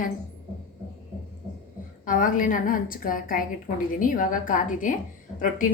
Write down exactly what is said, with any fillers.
ಆವಾಗಲೇ ನಾನು ಹಂಚು ಕಾಯ್ಗೆ ಇಟ್ಕೊಂಡಿದ್ದೀನಿ. ಇವಾಗ ಕಾದಿದೆ. ರೊಟ್ಟಿ